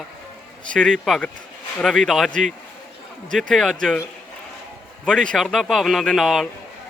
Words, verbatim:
ਸ਼੍ਰੀ ਭਗਤ ਰਵਿਦਾਸ ਜੀ, ਜਿੱਥੇ ਅੱਜ ਬੜੀ ਸ਼ਰਧਾ ਭਾਵਨਾ ਦੇ ਨਾਲ